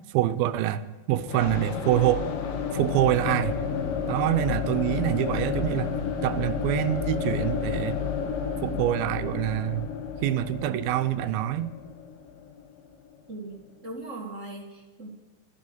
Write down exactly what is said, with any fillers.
phổi gọi là một phần là để phhồi hộp phục hồi lại đó, nên là tôi nghĩ là như vậy á, giống như là tập làm quen di chuyển để phục hồi lại, gọi là khi mà chúng ta bị đau như bạn nói. Ừ, đúng rồi.